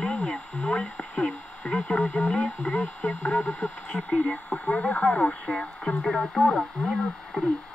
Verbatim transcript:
давление ноль семь. Ветер у земли двести градусов четыре. Условия хорошие. Температура минус три.